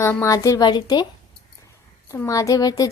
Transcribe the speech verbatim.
মাদের বাড়িতে। তো মাদের বাড়িতে